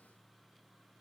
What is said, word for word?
(no speech)